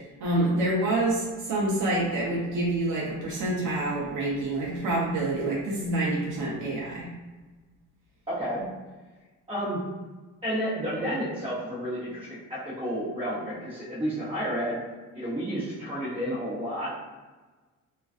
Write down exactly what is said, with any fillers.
Um, there was some site that would give you like a percentile ranking, like a probability, like this is ninety percent A I.